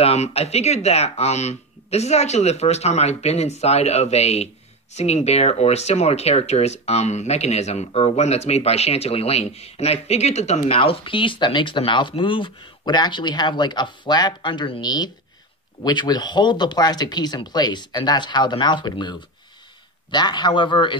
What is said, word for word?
Um, I figured that um, this is actually the first time I've been inside of a Singing Bear or similar character's um, mechanism, or one that's made by Chantilly Lane. And I figured that the mouthpiece that makes the mouth move would actually have like a flap underneath, which would hold the plastic piece in place, and that's how the mouth would move. That, however, is